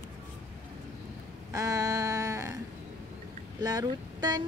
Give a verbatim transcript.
uh, larutan